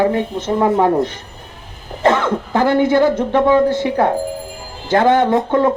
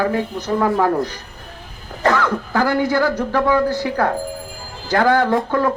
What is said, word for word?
ধার্মিক মুসলমান মানুষ, তারা নিজেরা যুদ্ধাপরাধের শিকার, যারা লক্ষ লক্ষ